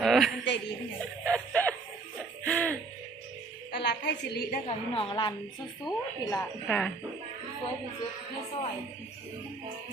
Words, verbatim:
มันใจดีขึ้นไงตลาดไทยสิริได้ค่ะพี่น้องร้านสุดๆพี่ละค่ะสวยที่สุดในซอย